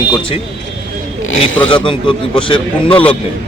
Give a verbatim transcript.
করছি এই প্রজাতন্ত্র দিবসের পূর্ণ লগ্নে